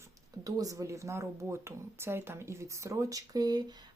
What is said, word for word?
дозволів на роботу, це там і відстрочки,